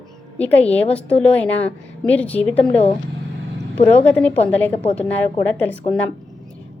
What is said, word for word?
ఇక ఏ వస్తువులో అయినా మీరు జీవితంలో పురోగతిని పొందలేకపోతున్నారో కూడా తెలుసుకుందాం.